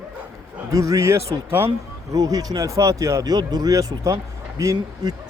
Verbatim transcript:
Dürriye Sultan ruhu için El Fatiha diyor. Dürriye Sultan bin üç